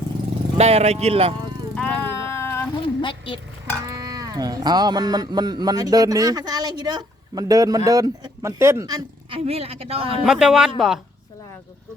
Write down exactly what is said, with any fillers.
ได้อะไรกินล่ะอ่าแม็กอิดค่ะอ๋อมันมันมันมันเดินนี้มันเดินมันเดินมันเต้นอันไอ้ไม่ละกระดอนมาแต่วัดบ่